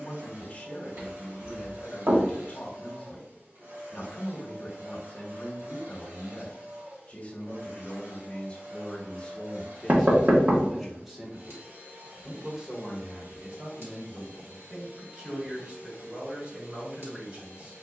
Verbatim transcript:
want them to share it with you even if they're ready to talk mentally. Now come over here at once and bring Rico in bed. Jason looked at the older man's florid and swollen face as a measure of sympathy. Don't look so unhappy. It's not mentally. A peculiar to the dwellers in mountain regions.